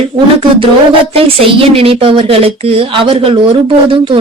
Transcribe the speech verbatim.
உனக்கு துரோகத்தை செய்ய நினைப்பவர்களுக்கு அவர்கள் ஒருபோதும்